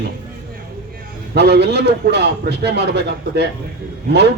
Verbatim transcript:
ನಾವೆಲ್ಲವೂ ಕೂಡ ಪ್ರಶ್ನೆ ಮಾಡಬೇಕಾಗ್ತದೆ.